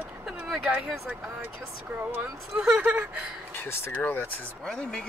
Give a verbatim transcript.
And then the guy here was like, oh, I kissed a girl once. Kissed a girl? That's his... Why are they making